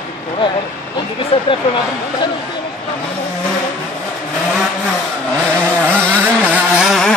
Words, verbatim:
Om du vill sätta från här.